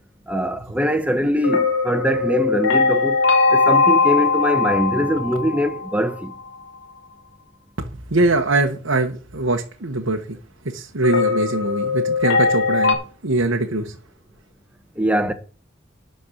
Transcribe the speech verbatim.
Uh, when I suddenly heard that name Ranbir Kapoor, something came into my mind. There is a movie named Barfi. Yeah, yeah, I've I've watched The Burfi. It's really amazing movie with Priyanka Chopra and Yana De Cruz. Yeah, that